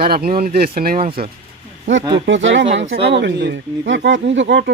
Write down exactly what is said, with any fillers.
আর আপনিও নিতে এসছেন নাকি মাংস? টোটো ছাড়া মাংস খাবো কিন্তু তুমি তো কত